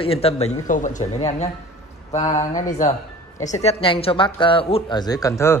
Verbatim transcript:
Yên tâm về những khâu vận chuyển bên em nhé. Và ngay bây giờ em sẽ test nhanh cho bác uh, út ở dưới Cần Thơ.